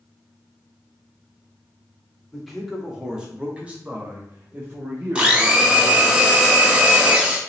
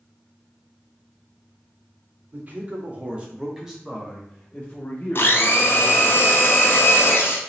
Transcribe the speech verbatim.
The kick of a horse broke his thigh and for years he had no rest.